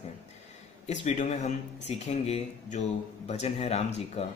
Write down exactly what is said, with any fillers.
हैं। इस वीडियो में हम सीखेंगे जो भजन है राम जी का,